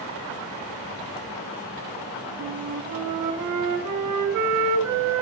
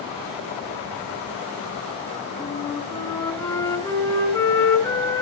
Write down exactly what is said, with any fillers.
(no speech)